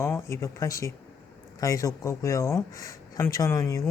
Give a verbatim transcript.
이백팔십 다이소 거고요. 삼천 원이고